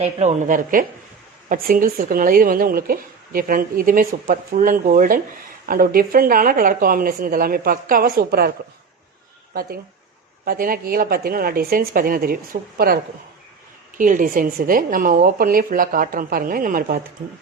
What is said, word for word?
டைப்பில் ஒன்று தான் இருக்குது. பட் சிங்கிள்ஸ் இருக்கிறதுனால இது வந்து உங்களுக்கு டிஃப்ரெண்ட். இதுவுமே super, full and golden and ஒரு டிஃப்ரெண்டான கலர் காம்பினேஷன். இது எல்லாமே பக்காவாக சூப்பராக இருக்கும். பார்த்தீங்க பார்த்தீங்கன்னா கீழே பார்த்தீங்கன்னா நல்லா டிசைன்ஸ் பார்த்தீங்கன்னா தெரியும், சூப்பராக இருக்கும் கீழ் டிசைன்ஸ். இது நம்ம ஓப்பன்லேயே ஃபுல்லாக காட்டுறோம் பாருங்கள், இந்த மாதிரி பார்த்துக்கணும்.